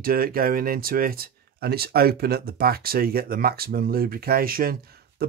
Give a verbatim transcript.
dirt going into it, and it's open at the back so you get the maximum lubrication. The